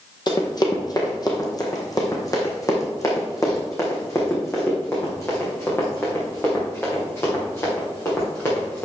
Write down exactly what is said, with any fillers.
(no speech)